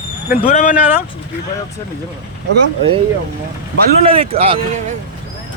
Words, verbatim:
నేను దూరమన్నారా? బళ్ళు ఉన్నది